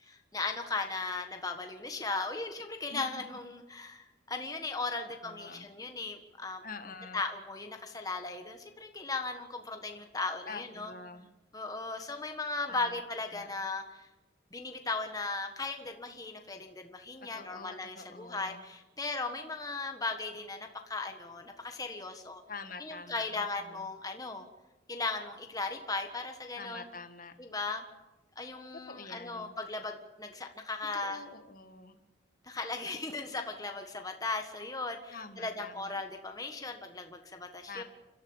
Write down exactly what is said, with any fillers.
Na ano ka, na nababaliw na siya, o yun siyempre kailangan Mm. mong ano yun, eh, oral Oo. defamation yun, eh, um, Oo. pagkatao mo yung nakasalalay dun, siyempre kailangan mong kumprontahin yung tao na yun 'no. Oo. Oo, so may mga bagay Tama, talaga tama. na binibitawan na kayang dedmahin, na puwedeng dedmahin 'yan, normal lang 'yan sa buhay. Oo. Pero may mga bagay din na napaka-ano, napakaseryoso, Tama, yun yung tama, kailangan oo. mong ano, kailangan mong i-clarify para sa Tama, gano'n, tama. 'di ba, ay yung Totoo ano, 'yan. paglabag nagsa Totoo, nakaka oo. nakalagay dun sa paglabag sa batas, so yun, Tama, tulad ng tama. oral defamation, paglabag sa batas yun. Ta